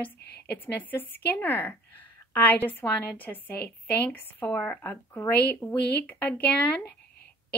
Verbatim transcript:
It's Missus Skinner. I just wanted to say thanks for a great week again.